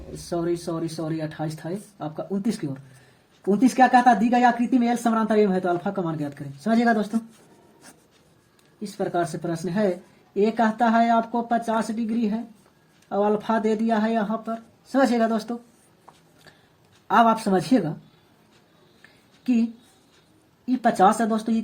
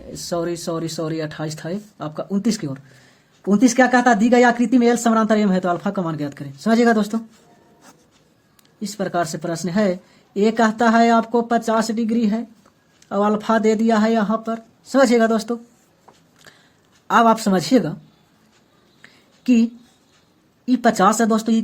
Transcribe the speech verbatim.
Sorry sorry sorry अट्ठाईस था आपका उनतीस की ओर। उनतीस क्या कहता, दी गई आकृति में एल समानांतर एम है तो अल्फा का मान ज्ञात करें। समझिएगा दोस्तों, इस प्रकार से प्रश्न है। ए कहता है आपको पचास डिग्री है और अल्फा दे दिया है यहाँ पर। समझिएगा दोस्तों, अब आप समझिएगा कि ये पचास है दोस्तों,